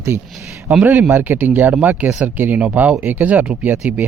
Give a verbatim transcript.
Amreli marketing યાર્ડમાં કેસર કેરીનો ભાવ એક હજાર રૂપિયાથી બે